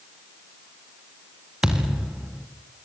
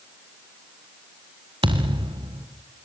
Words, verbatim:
(no speech)